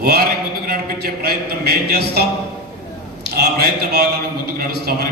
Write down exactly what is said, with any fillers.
వారిని ముందుకు నడిపించే ప్రయత్నం మేము చేస్తాం. ఆ ప్రయత్న భాగంలో ముందుకు నడుస్తామని